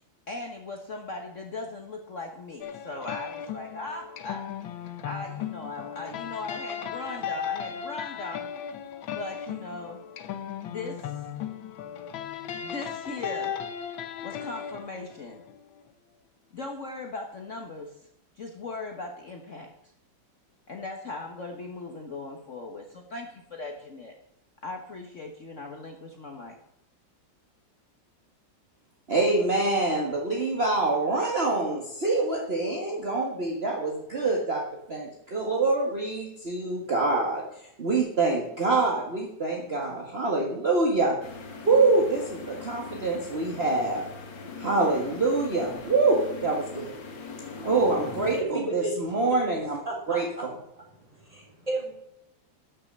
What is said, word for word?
and it was somebody that doesn't look like me. So I was like, ah, I, I you know, I, I, you know, I had to run down, I had to run down. But you know, this, this here was confirmation. Don't worry about the numbers, just worry about the impact. And that's how I'm going to be moving going forward. So thank you for that, Jeanette. I appreciate you, and I relinquish my mic. Amen. Believe I'll run on. See what the end gonna be. That was good, Doctor Finch. Glory to God. We thank God. We thank God. Hallelujah. Woo, this is the confidence we have. Hallelujah. Woo, that was good. Oh, I'm grateful this morning. I'm grateful. If